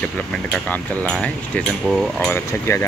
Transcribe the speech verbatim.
Development का काम चल रहा है। स्टेशन को और अच्छा किया जा